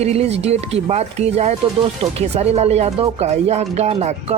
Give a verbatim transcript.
release date की बात की जाए तो दोस्तों खेसारी लाल यादव का यह गाना